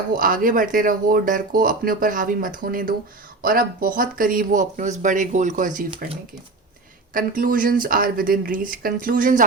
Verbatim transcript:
वो आगे बढ़ते रहो, डर को अपने ऊपर हावी मत होने दो और अब बहुत करीब हो अपने उस बड़े गोल को अचीव करने के। Conclusions are with in reach, conclusions